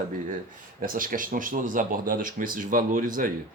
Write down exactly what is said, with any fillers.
sabe? Essas questões todas abordadas com esses valores aí.